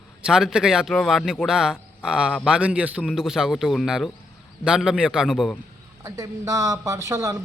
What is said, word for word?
చారిత్రక యాత్రలో వాటిని కూడా భాగం చేస్తూ ముందుకు సాగుతూ ఉన్నారు. దాంట్లో మీ యొక్క అనుభవం అంటే నా పాఠశాల